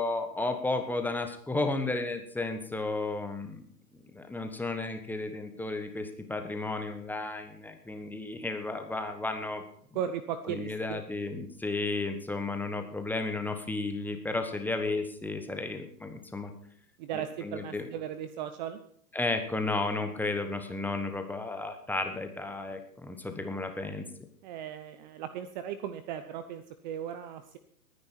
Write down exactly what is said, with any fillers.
ho ho poco da nascondere, nel senso, mhmm, non sono neanche detentore di questi patrimoni online, quindi, eh, va va vanno Corri pochi con i miei rischi. dati sì, insomma, non ho problemi, non ho figli, però se li avessi sarei poi insomma, Ti daresti il permesso di avere dei social? ecco, no, non credo, no, se non proprio a a tarda età, ecco, non so te come la pensi. Eh, la penserei come te, però penso che ora si